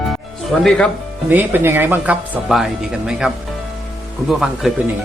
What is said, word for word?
สวัสดีครับวันนี้เป็นยังไงบ้างครับสบายดีกันไหมครับคุณผู้ฟังเคยเป็นอย่าง